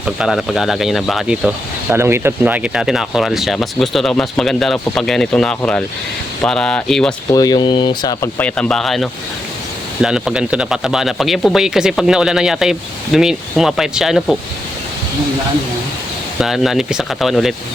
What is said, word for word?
pagpara na pag-aalaga niya ng baka dito. Lalong dito nakikita natin nakakoral siya. Mas gusto daw, mas maganda daw po pag ganitong nakakoral para iwas po yung sa pagpayat ang baka, no? Lalo pag ganito na pataba na. Pag yan po ba kasi pag naulan na yata pumapayat siya, ano po? Na, nanipis ang katawan ulit.